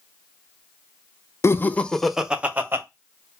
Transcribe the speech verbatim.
(no speech)